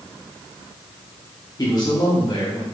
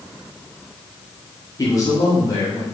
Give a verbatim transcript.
He was alone there